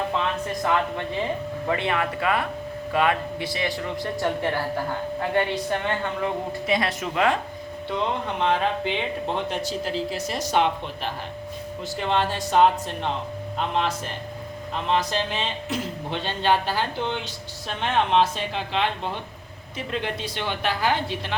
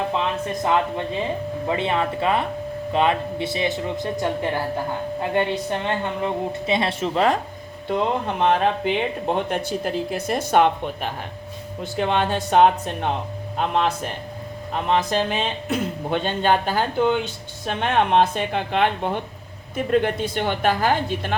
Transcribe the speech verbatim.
पाँच से सात बजे बड़ी आंत का कार्य विशेष रूप से चलते रहता है। अगर इस समय हम लोग उठते हैं सुबह तो हमारा पेट बहुत अच्छी तरीके से साफ होता है। उसके बाद है सात से नौ अमाशय। अमाशय में भोजन जाता है तो इस समय अमाशय का कार्य बहुत तीव्र गति से होता है। जितना